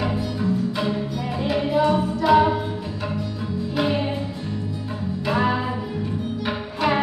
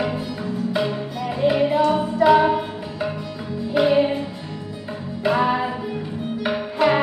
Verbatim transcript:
And it all stopped here.